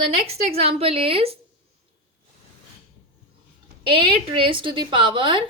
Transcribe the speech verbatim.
The next example is eight raised to the power